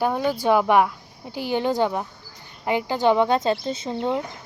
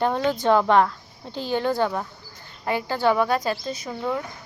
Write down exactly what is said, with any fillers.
একটা হলো জবা, এটা ইয়েলো জবা, আর একটা জবা গাছ এত সুন্দর